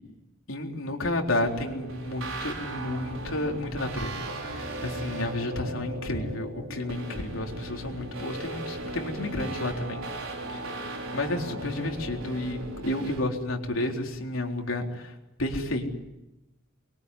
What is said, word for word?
Em- no Canadá tem muito, muita, muita natureza. Assim, a vegetação é incrível, o clima é incrível, as pessoas são muito boas, tem, muitos, tem muito imigrante lá também. Mas é super divertido e eu que gosto de natureza, assim, é um lugar perfeito